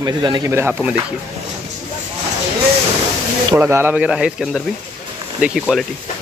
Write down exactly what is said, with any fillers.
मेथी दाने की मेरे हाथों में देखिए, थोड़ा गाढ़ा वगैरह है इसके अंदर भी, देखिए क्वालिटी।